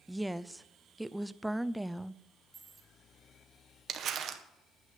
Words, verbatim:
Yes, it was burned down.